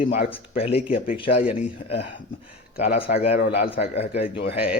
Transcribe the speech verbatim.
marks पहले की अपेक्षा यानी काला सागर और लाल सागर का जो है